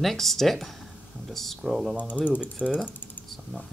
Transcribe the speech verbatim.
Next step, I'll just scroll along a little bit further so I'm not